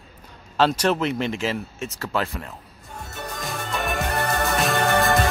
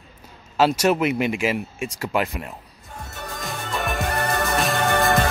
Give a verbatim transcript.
Until we meet again, it's goodbye for now.